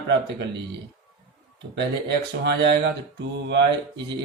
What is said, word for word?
प्राप्त कर लीजिए। तो पहले x वहाँ जाएगा तो टू वाई इज